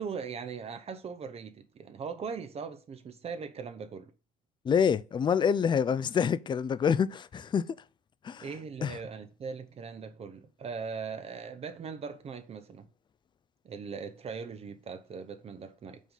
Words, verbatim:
هو يعني حاسه اوفر ريتد، يعني هو كويس اه بس مش مستاهل الكلام ده كله. ليه؟ امال ايه اللي هيبقى مستاهل الكلام ده كله؟ ايه اللي هيبقى مستاهل الكلام ده كله؟ آه باتمان دارك نايت مثلا، ال- الترايولوجي بتاعت باتمان دارك نايت.